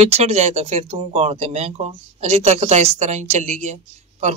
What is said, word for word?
ਵਿਛੜ ਜਾਏ ਤਾਂ ਫਿਰ ਤੂੰ ਕੌਣ ਤੇ ਮੈਂ ਕੌਣ। ਅਜੇ ਤੱਕ ਤਾਂ ਇਸ ਤਰ੍ਹਾਂ ਹੀ ਚੱਲੀ ਗਿਆ।